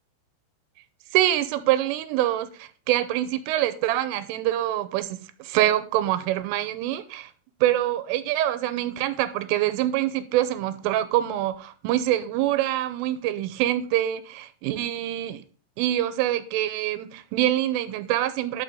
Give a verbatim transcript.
Sí, superlindos, que al principio le estaban haciendo, pues, feo como a Hermione, pero ella, o sea, me encanta porque desde un principio se mostró como muy segura, muy inteligente y y, o sea, de que bien linda, intentaba siempre